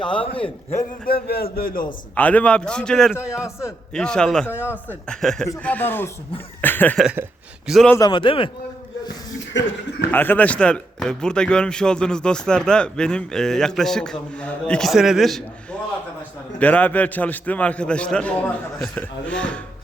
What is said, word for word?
Amin. Hepimizden biraz böyle olsun. Adem abi düşüncelerin. Yağsın. İnşallah. Yağsın. Şu kadar olsun. Güzel oldu ama değil mi? Arkadaşlar burada görmüş olduğunuz dostlar da benim e, yaklaşık iki senedir beraber çalıştığım arkadaşlar.